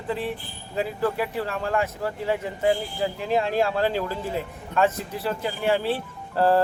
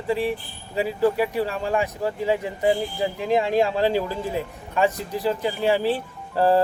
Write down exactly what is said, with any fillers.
तरी गणित डोक्यात ठेवून आम्हाला आशीर्वाद दिला जनताने जनतेने आणि आम्हाला निवडून दिले। आज सिद्धेश्वर चरणी आम्ही